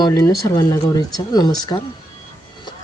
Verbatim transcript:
माऊलींनो सर्वांना गौरीचा नमस्कार.